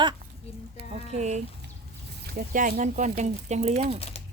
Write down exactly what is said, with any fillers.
กินจ้าโอเคจะจ่ายเงินก่อนจังจังเลี้ยง